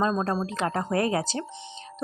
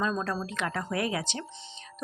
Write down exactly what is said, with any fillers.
আমার মোটামুটি কাটা হয়ে গেছে। তো